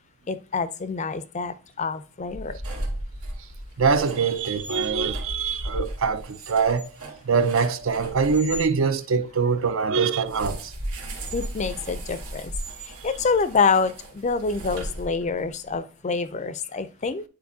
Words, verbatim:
It adds a nice depth of flavor. That's a great tip. I will uh, have to try that next time. I usually just stick to tomatoes and herbs. It makes a difference. It's all about building those layers of flavors, I think.